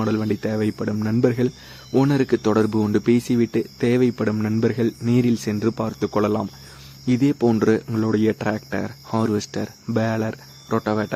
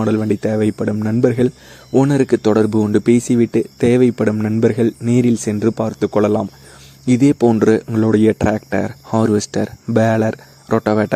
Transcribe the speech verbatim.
Model வண்டி தேவைப்படும் நண்பர்கள் ஓனருக்கு தொடர்பு கொண்டு பேசிவிட்டு தேவைப்படும் நண்பர்கள் நேரில் சென்று பார்த்து கொள்ளலாம். இதே போன்று உங்களுடைய டிராக்டர், ஹார்வெஸ்டர், பேலர், ரொட்டவேட்டர்